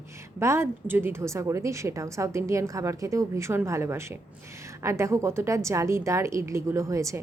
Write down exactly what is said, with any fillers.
বা যদি ধোসা করে দিই সেটাও। সাউথ ইন্ডিয়ান খাবার খেতেও ভীষণ ভালোবাসে। আর দেখো কতটা জালিদার ইডলিগুলো হয়েছে,